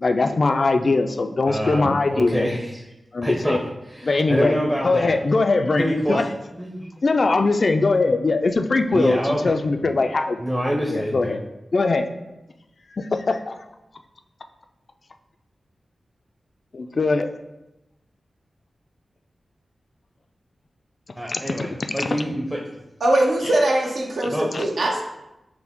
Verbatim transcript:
Like that's my idea. So don't steal uh, my idea. Okay. I'm just saying. But anyway, go that. ahead. Go ahead, Brandon. No, no, I'm just saying. Go ahead. Yeah, it's a prequel yeah, to okay. Tales from the Crypt. Like how? No, I understand. Yeah, go ahead. Go ahead. Good. Uh, anyway, but you, but oh wait, who said I didn't see Crimson Peak? I